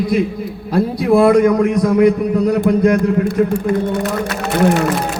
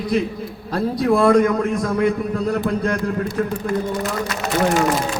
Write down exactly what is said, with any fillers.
അഞ്ച് വാർഡ് നമ്മൾ ഈ സമയത്തും ചന്ദന പഞ്ചായത്തിൽ പിടിച്ചെടുത്തു എന്നുള്ളതാണ്.